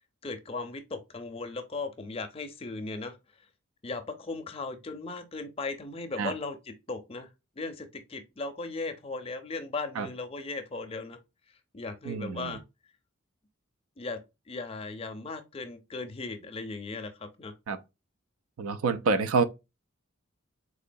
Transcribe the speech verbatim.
เกิดความวิตกกังวล แล้วก็ผมอยากให้สื่อเนี่ยนะ อย่าประโคมข่าวจนมากเกินไป ทำให้แบครบวั่าบ เราจิตตกนะ เรื่องเศรษฐกิจเราก็แย่พอแล้ว เรื่องบ้านคเรมัืองบ เราก็แย่พอแล้วนะ อยากใหอื้แบบว่า ม อย่า อย่า อย่ามากเกิน เกินเหตุ อะไรอย่างเงี้ยน่ะครับนะ ครับ ผมว่าควรเปิดให้เขา